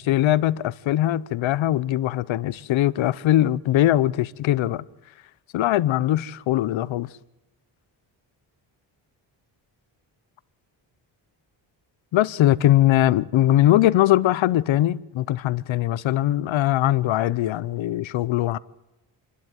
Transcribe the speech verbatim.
تشتري لعبة تقفلها تبيعها وتجيب واحدة تانية، تشتري وتقفل وتبيع وتشتري كده بقى. بس الواحد ما عندوش خلق لده خالص. بس لكن آه، من وجهة نظر بقى حد تاني، ممكن حد تاني مثلا آه، عنده عادي يعني شغله